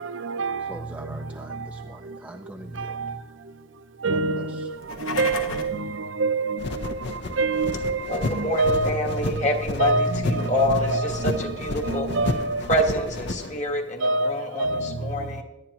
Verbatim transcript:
close out our time this morning. I'm going to yield. God bless. Well, good morning, family. Happy Monday to you all. It's just such a beautiful presence and spirit in the room on this morning.